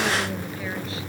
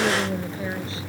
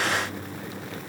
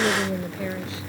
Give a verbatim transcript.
living in the parish.